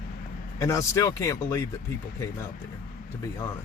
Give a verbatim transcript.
And I still can't believe that people came out there, to be honest.